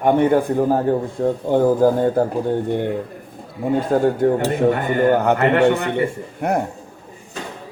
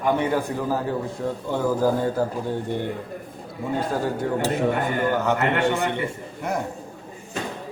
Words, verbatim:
আমিরা ছিল না আগে অভিষেক ও জানে, তারপরে যে মনির স্যারের যে অভিষেক ছিল, হাতিম ভাই ছিল, হ্যাঁ